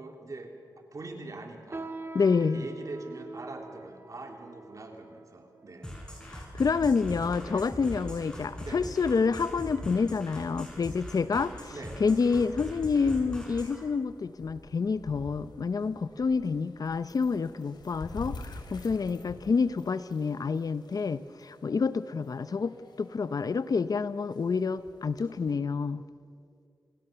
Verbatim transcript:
이제 본인들이 아니까 네. 얘기를 해주면 알아듣더라고요. 아 이런 거구나 그러면서. 네. 그러면은요 저 같은 경우에 이제 네. 철수를 학원에 보내잖아요. 근데 이제 제가 네. 괜히 선생님이 해주는 것도 있지만 괜히 더 왜냐면 걱정이 되니까 시험을 이렇게 못 봐서 걱정이 되니까 괜히 조바심에 아이한테 뭐 이것도 풀어봐라 저것도 풀어봐라 이렇게 얘기하는 건 오히려 안 좋겠네요.